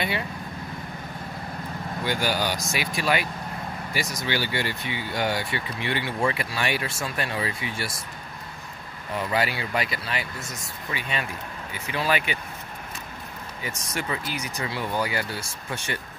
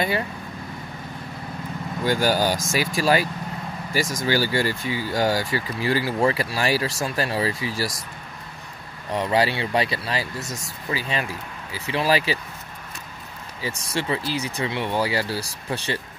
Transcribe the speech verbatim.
Here with a uh, safety light. This is really good if you uh, if you're commuting to work at night or something, or if you just uh, riding your bike at night. This is pretty handy. If you don't like it, it's super easy to remove. All you gotta do is push it